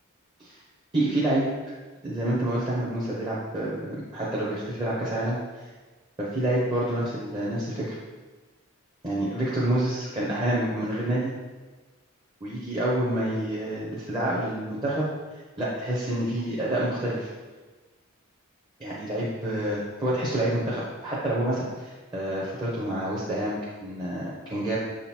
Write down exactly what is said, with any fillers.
في في لعيب زي ما انت ما قلت، احمد موسى بيلعب آه، حتى لو بيختفي بيلعب كاس عالم. ففي لعيب برضه نفس ال- نفس الفكره. يعني فيكتور موزيس كان احيانا بيبقى من غير نادي، ويجي اول ما ي... الاستدعاء للمنتخب، لا تحس ان في اداء مختلف. يعني لعيب آه، هو تحسه لعيب منتخب. حتى لو هو مثلا آه، فترته مع ويست هام كان آه، كان جاب